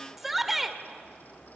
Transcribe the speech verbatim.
Stop it!